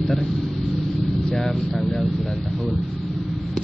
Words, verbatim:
Jam, tanggal, bulan, tahun.